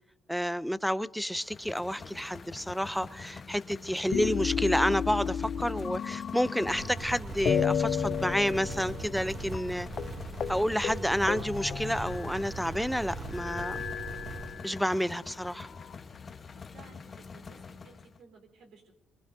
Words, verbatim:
آآ ما اتعودتش أشتكي أو أحكي لحد بصراحة، حتّة يحل لي مشكلة، أنا باقعد أفكّر وممكن أحتاج حد أفضفض معاه مثلًا كده، لكن أقول لحد أنا عندي مشكلة أو أنا تعبانة لأ، ما مش باعملها بصراحة.